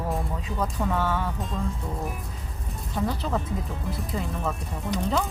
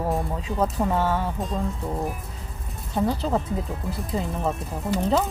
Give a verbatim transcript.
어, 뭐 휴가초나 혹은 또 산자초 같은 게 조금 섞여 있는 것 같기도 하고 농장